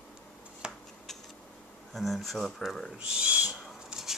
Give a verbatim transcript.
And then Philip Rivers.